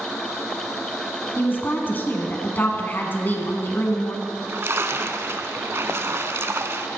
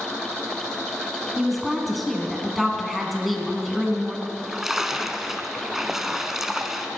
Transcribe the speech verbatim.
He was glad to hear that the doctor had to leave on the early morning.